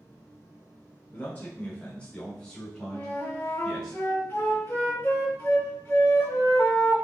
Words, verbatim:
Without taking offense, the officer replied, "Yes."